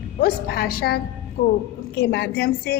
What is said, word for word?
उस भाषा को के माध्यम से